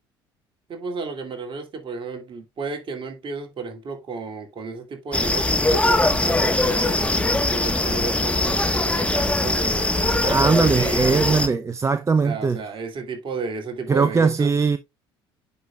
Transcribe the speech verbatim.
Sí, pues a lo que me refiero es que, por ejemplo, puede que no empieces, por ejemplo, con, con ese tipo de negocios Ándale, ándale, o sea, o exactamente. sea, ese tipo de, ese tipo de Creo que negocios. así.